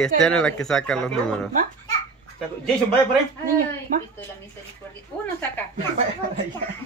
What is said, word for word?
Estela es la que saca los números. Jason, vaya por ahí. Niño, la misericordia. Uno saca.